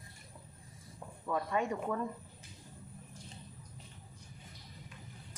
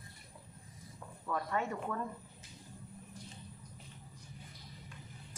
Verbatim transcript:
ปลอดภัยทุกคน